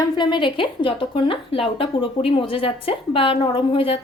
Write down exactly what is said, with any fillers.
medium ফ্লেমে রেখে যতক্ষণ না লাউটা পুরোপুরি মজে যাচ্ছে বা নরম হয়ে যাচ্ছে